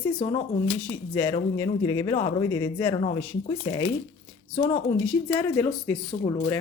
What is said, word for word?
questi sono undici zero, quindi è inutile che ve lo apro, vedete zero nove cinque sei, sono undici zero ed è lo stesso colore.